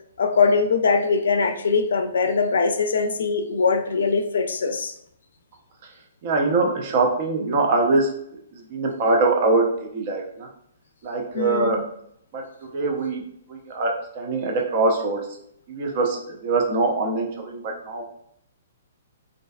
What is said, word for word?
According to that, we can actually compare the prices and see what really fits us. Yeah, you know, shopping, you know, always has been a part of our daily life, no? Like, uh, Hmm. but today we we are standing at a crossroads. Previous was there was no online shopping, but now